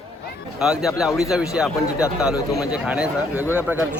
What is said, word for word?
अगदी आपल्या आवडीचा विषय आपण जिथे आत्ता आलो तो म्हणजे खाण्याचा. वेगवेगळ्या प्रकारचे